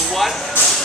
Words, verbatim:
One.